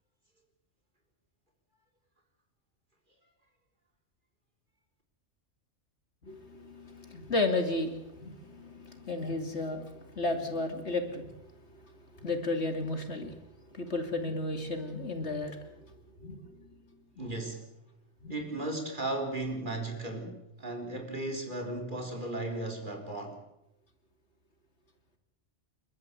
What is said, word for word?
The energy in his uh, labs were electric, literally and emotionally. People felt innovation in the air. Yes, it must have been magical and a place where impossible ideas were born.